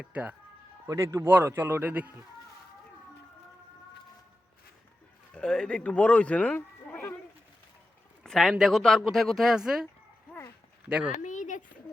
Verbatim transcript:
একটা ওটা একটু বড়, চলো ওটা দেখি। এটা একটু বড় হয়েছে না? সাইম দেখো তো আর কোথায় কোথায় আছে, দেখো।